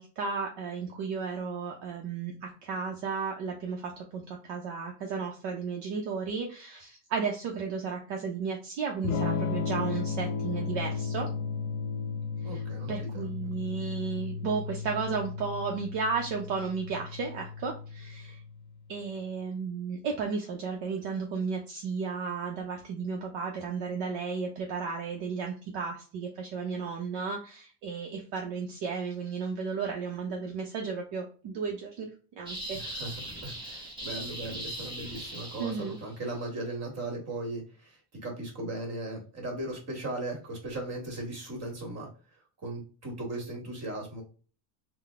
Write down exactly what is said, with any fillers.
volta, ehm, in cui io ero, ehm, a casa, l'abbiamo fatto appunto a casa a casa nostra dei miei genitori, adesso credo sarà a casa di mia zia, quindi sarà proprio già un setting diverso. Okay, non Per ti cambia. cui, boh, questa cosa un po' mi piace, un po' non mi piace, ecco. Ehm, e poi mi sto già organizzando con mia zia da parte di mio papà per andare da lei e preparare degli antipasti che faceva mia nonna e e farlo insieme, quindi non vedo l'ora. Le ho mandato il messaggio proprio due giorni fa neanche. Bello, bello, questa è una bellissima cosa, Mh-mh. proprio anche la magia del Natale poi, ti capisco bene, è è davvero speciale, ecco, specialmente se vissuta insomma con tutto questo entusiasmo.